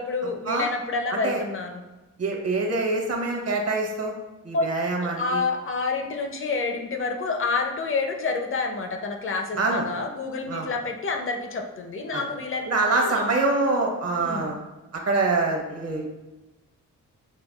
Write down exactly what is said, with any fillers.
అప్పుడు ఆ! వీలైనప్పుడల్లా అంటే వెళ్తున్నాను. ఏ ఏదే ఏ సమయం కేటాయిస్తావు ఈ వ్యాయామానికి? ఆహ్, ఆరు నుంచి ఏడు వరకు ఆరు ఏడు జరుగుతాయన్నమాట తన క్లాసెస్ ఆ! లాగా. గూగుల్ ఆ! మీట్‌లా పెట్టి అందరికి చెప్తుంది. అది. నాకు వీలైన ఇప్పుడు అలా సమయం హ్మ్. ఆహ్, అక్కడ ఈ